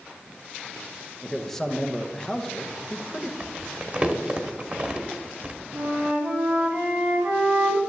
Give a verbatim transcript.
If it was some member of the household, he could have.